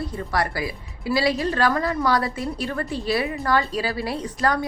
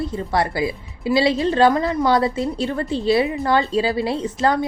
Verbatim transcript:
இருப்பார்கள். இந்நிலையில் ரமலான் மாதத்தின் இருபத்தி ஏழு நாள் இரவினை இஸ்லாமிய